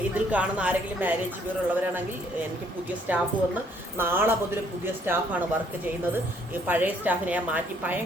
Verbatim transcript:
ഇതിൽ കാണുന്ന ആരെങ്കിലും മാരേജ് ബ്യൂറോ ഉള്ളവരാണെങ്കിൽ എനിക്ക് പുതിയ സ്റ്റാഫ് വന്ന് നാളെ മുതൽ പുതിയ സ്റ്റാഫാണ് വർക്ക് ചെയ്യുന്നത്. ഈ പഴയ സ്റ്റാഫിനെ ഞാൻ മാറ്റി പഴയ